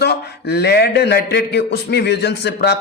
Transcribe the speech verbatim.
lead nitrate के उष्मीय वियोजन से प्राप्त